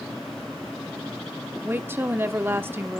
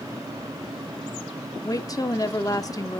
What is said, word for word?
Wait till an everlasting